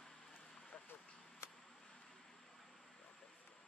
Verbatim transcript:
Perfect.